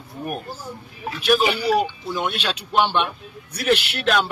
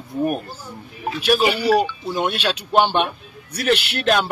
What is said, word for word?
huo. Mchezo huo unaonyesha tu kwamba zile shida